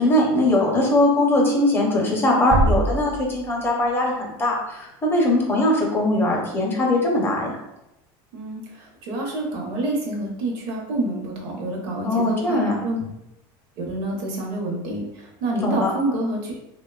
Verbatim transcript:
内，那有的说工作清闲、准时下班儿，有的呢却经常加班儿，压力很大。那为什么同样是公务员儿，体验差别这么大呀？嗯，主要是岗位类型和地区啊部门不同，有的岗位节哦，奏快啊，这样呀，任有的呢则相对稳定。那领导风懂了。格和具